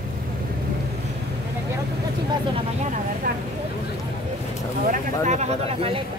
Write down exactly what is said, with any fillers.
Me metieron tu cachimbazo en la mañana, ¿verdad? Ahora que te estaba bajando la maleta.